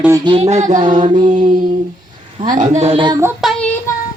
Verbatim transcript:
అడిగిన గాని అందలము పైన